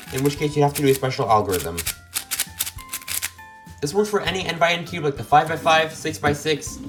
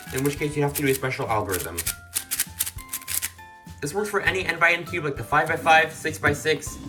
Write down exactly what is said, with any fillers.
in which case you have to do a special algorithm. This works for any n by n cube like the five by five, six by six,